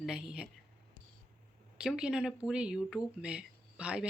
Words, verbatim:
नहीं है, क्योंकि इन्होंने पूरे यूट्यूब में भाई